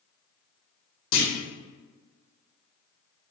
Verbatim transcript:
(no speech)